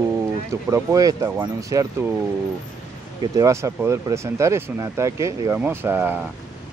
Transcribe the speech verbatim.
Tu, tus propuestas o anunciar tu, que te vas a poder presentar es un ataque, digamos, a,